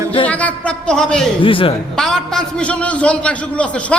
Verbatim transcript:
আঘাতপ্রাপ্ত হবে। জি স্যার। পাওয়ার ট্রান্সমিশনের যন্ত্রাংশগুলো আছে